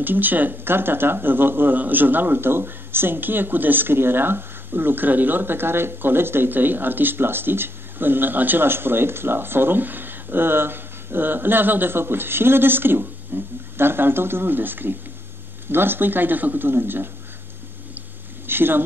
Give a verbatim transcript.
În timp ce cartea ta, jurnalul tău, se încheie cu descrierea lucrărilor pe care colegi de-ai tăi, artiști plastici, în același proiect, la forum, le aveau de făcut. Și ei le descriu. Dar pe al tău tu nu-l descrii. Doar spui că ai de făcut un înger. Și rămâne